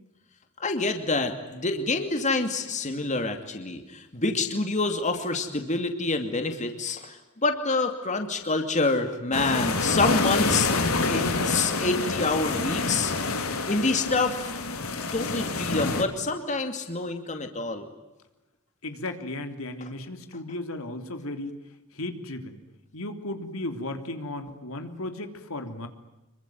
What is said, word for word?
I get that. The game design's similar actually. Big studios offer stability and benefits, but the crunch culture, man, some months it's eighty hour weeks. Indie stuff, total freedom, but sometimes no income at all. Exactly, and the animation studios are also very heat driven. You could be working on one project for months